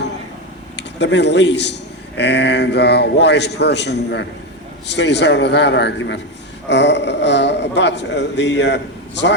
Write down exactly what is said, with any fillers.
the Middle East, and uh, a wise person uh, stays out of that argument. Uh, uh, but uh, the uh,